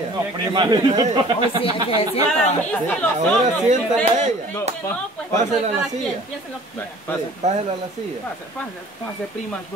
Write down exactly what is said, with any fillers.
No, prima. O si es que sienta. Ahora siéntala ella. Pásela a la silla. Pásela a la silla. Pase, pase, pase, prima.